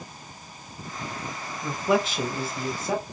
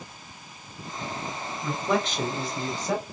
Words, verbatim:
Reflection is the acceptance